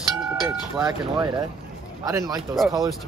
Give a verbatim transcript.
Bitch, black and white, eh? I didn't like those Bro. colors.